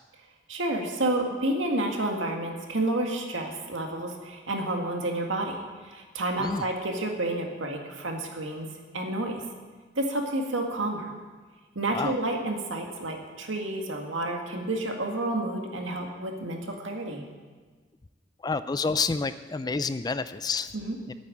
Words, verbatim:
Sure. So, being in natural environments can lower stress levels and hormones in your body. Time Mm, outside gives your brain a break from screens and noise. This helps you feel calmer. Natural wow. light and sights like trees or water can boost your overall mood and help with mental clarity. Wow, those all seem like amazing benefits. Mhm.